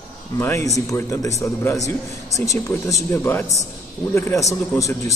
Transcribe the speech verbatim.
mais importante da história do Brasil, senti a importância de debates, como da criação do Conselho de